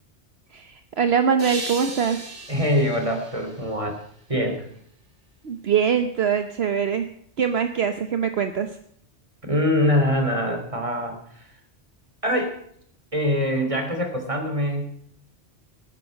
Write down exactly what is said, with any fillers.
Hola Manuel, ¿cómo estás? Hey, hola, Flor, ¿cómo vas? Bien. Bien, todo chévere. ¿Qué más? ¿Qué haces? ¿Qué me cuentas? Mm, Nada, nada, estaba. Ay, eh, ya casi acostándome.